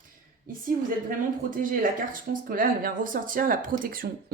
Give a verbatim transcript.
Ici, vous êtes vraiment protégé. La carte, je pense que là, elle vient ressortir la protection.